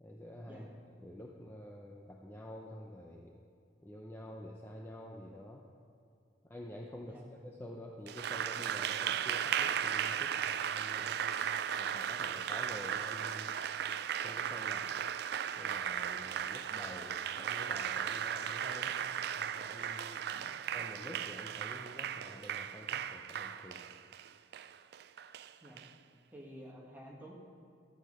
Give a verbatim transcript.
Hay giữa hai Dạ. từ lúc ờ, gặp nhau xong rồi yêu nhau rồi xa nhau gì đó. Anh thì anh không được Dạ. xem cái show đó, thì những cái show đó bây giờ nó vẫn chưa up thì mình thích có thể có về xem cái show này. Nhưng mà lúc đầu anh nghĩ là anh hay xem một lúc thì anh thấy rất là đây là phong cách của anh Thùy. Dạ. Thì uh, Hà Anh Tuấn